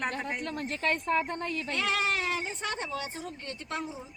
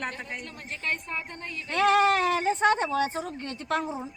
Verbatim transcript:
म्हणजे काही साधं नाहीये, साध्या बोळाचं रूप घेते पांघरून.